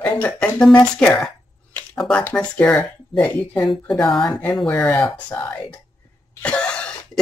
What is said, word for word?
and the, and the mascara, a black mascara that you can put on and wear outside.